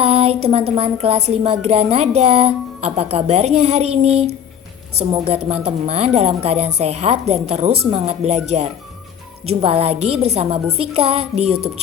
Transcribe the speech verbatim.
Hai teman-teman kelas lima Granada, apa kabarnya hari ini? Semoga teman-teman dalam keadaan sehat dan terus semangat belajar. Jumpa lagi bersama Bu Vika di YouTube channel